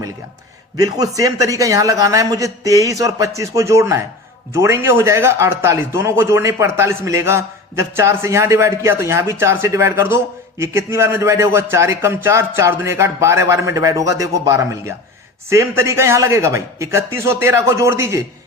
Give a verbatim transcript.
मिल गया। बिल्कुल सेम तरीका यहां लगाना है मुझे, तेईस और पच्चीस को जोड़ना है, जोड़ेंगे हो जाएगा अड़तालीस, दोनों को जोड़ने पर अड़तालीस मिलेगा। जब चार से यहां डिवाइड किया तो यहां भी चार से डिवाइड कर दो, ये कितनी बार में डिवाइड होगा, चार एक कम चार, चार दूनी आठ, बारह बार में डिवाइड होगा, देखो बारह मिल गया। सेम तरीका यहां लगेगा भाई, इकतीस और तेरह को जोड़ दीजिए,